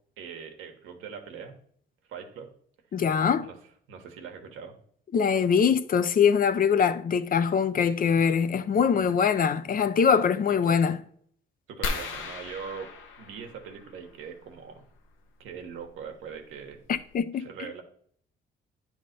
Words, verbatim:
eh, El Club de la Pelea, Fight Club. Ya, No, s- no sé si la has escuchado. la he visto, sí, es una película de cajón que hay que ver. Es muy, muy buena. Es antigua, pero es muy buena. Súper buena, ¿no? Yo vi esa película y quedé como, quedé loco después de que se revela.